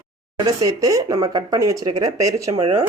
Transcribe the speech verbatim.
இதோட சேர்த்து நம்ம கட் பண்ணி வச்சுருக்கிற பேரிச்சம்பழம்